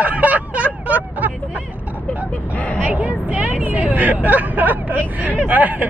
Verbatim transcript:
Is it? I can't stand you.